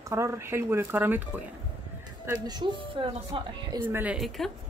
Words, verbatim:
قرار حلو لكرامتكم يعني. طيب نشوف نصائح الملائكة.